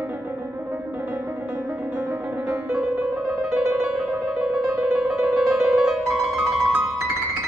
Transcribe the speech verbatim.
(no speech)